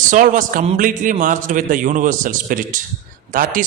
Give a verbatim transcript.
soul was completely merged with the universal spirit. That is